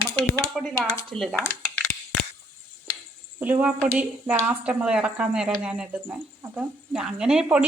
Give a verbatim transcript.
നമുക്ക് ഉലുവാപ്പൊടി ലാസ്റ്റിലിടാം. ഉലുവാപ്പൊടി ലാസ്റ്റ് നമ്മൾ ഇറക്കാൻ നേരം ഞാൻ ഇടുന്നത്. അപ്പം അങ്ങനെ പൊടി